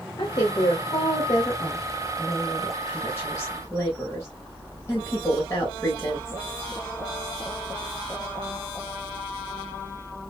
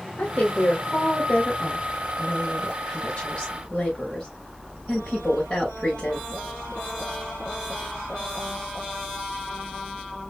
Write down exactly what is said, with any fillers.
I think we are far better off than any butchers, laborers, and people without pretense.